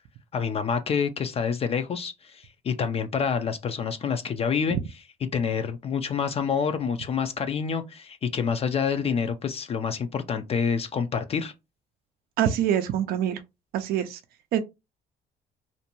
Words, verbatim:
a mi mamá que, que está desde lejos y también para las personas con las que ella vive y tener mucho más amor, mucho más cariño y que más allá del dinero, pues lo más importante es compartir. Así es, Juan Camilo, así es. Eh,